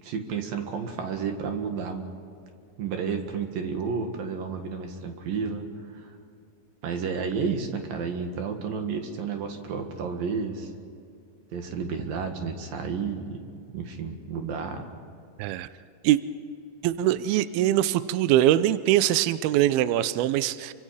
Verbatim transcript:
Fico pensando como fazer pra mudar em breve pro interior, pra levar uma vida mais tranquila. Mas é, aí é isso, né, cara? Aí entra a autonomia de ter um negócio próprio, talvez. Ter essa liberdade, né, de sair, enfim, mudar. É. E, e, e no futuro, eu nem penso assim em ter um grande negócio, não, mas